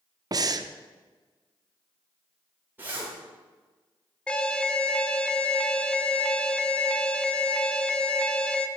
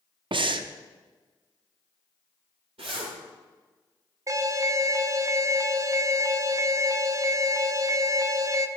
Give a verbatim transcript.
(no speech)